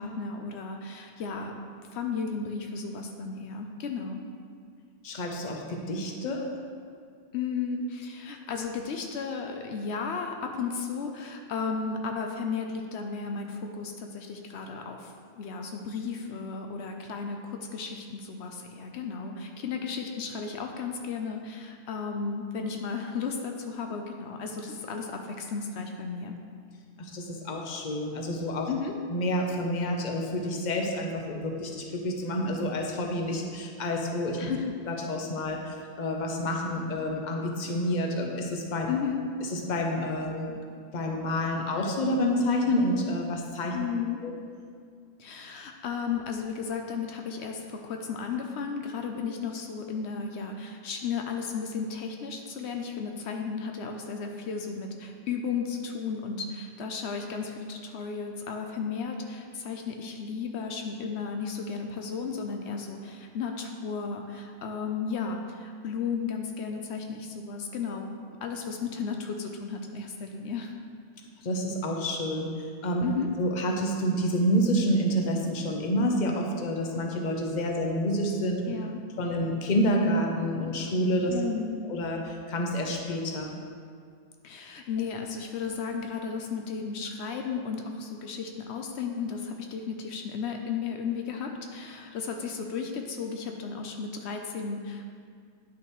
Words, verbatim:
Partner oder, ja, Familienbriefe, so was dann eher. Genau. Schreibst du auch Gedichte? Hm, also Gedichte ja, ab und zu, ähm, aber vermehrt liegt da mehr mein Fokus tatsächlich grade auf, ja, so Briefe oder kleine Kurzgeschichten, so was eher, genau. Kindergeschichten schreibe ich auch ganz gerne, ähm, wenn ich mal Lust dazu habe, genau. Also, das ist alles abwechslungsreich bei mir. Ach, das ist auch schön. Also, so auch Mhm. mehr vermehrt, äh, für dich selbst einfach, um wirklich dich glücklich zu machen, also als Hobby, nicht als so: „Ich muss da draus mal, äh, was machen“, ähm, ambitioniert. Äh, ist es beim Mhm. ist es beim, ähm beim Malen auch so oder beim Zeichnen und, äh, was zeichnest du? Mhm. Ähm, also, wie gesagt, damit habe ich erst vor Kurzem angefangen. Grade bin ich noch so in der, ja, Schiene, alles so 'n bisschen technisch zu lernen. Ich finde, Zeichnen hat ja auch sehr, sehr viel so mit Übung zu tun und da schaue ich ganz viele Tutorials. Aber vermehrt zeichne ich lieber schon immer nicht so gerne Personen, sondern eher so Natur, ähm, ja, Blumen, ganz gerne zeichne ich so was. Genau, alles, was mit der Natur zu tun hat in erster Linie. Das ist auch schön. Ähm, Mhm. so hattest du diese musischen Interessen schon immer? Ist ja oft, äh, dass manche Leute sehr, sehr musisch sind, Ja. schon im Kindergarten und Schule das Mhm. oder kam's erst später? Ne, also, ich würde sagen, grade das mit dem Schreiben und auch so Geschichten ausdenken, das habe ich definitiv schon immer in mir irgendwie gehabt. Das hat sich so durchgezogen. Ich habe dann auch schon mit dreizehn